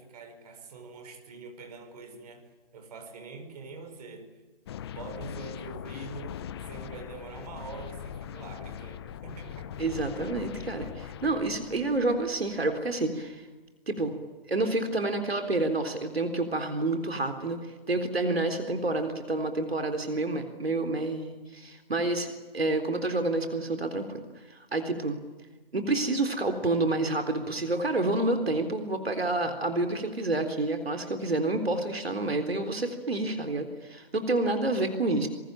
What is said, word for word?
ficar ali caçando monstrinho, pegando coisinha. Eu faço que nem, que nem você. Bota o fone de ouvido, sei que vai demorar uma hora, você fica lá clicando. Exatamente, cara. Não, isso, e eu jogo assim, cara, porque assim, tipo, eu não fico também naquela pira, nossa, eu tenho que upar muito rápido, tenho que terminar essa temporada, porque tá numa temporada assim, meio, meio, meio... Mas, é, como eu tô jogando a expansão, tá tranquilo. Aí, tipo, não preciso ficar upando o mais rápido possível, cara, eu vou no meu tempo, vou pegar a build que eu quiser aqui, a classe que eu quiser, não importa o que está no meta, e eu vou ser feliz, tá ligado? Não tenho nada a ver com isso.